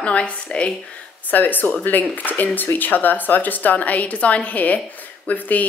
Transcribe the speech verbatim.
nicely, so it's sort of linked into each other. So I've just done a design here with the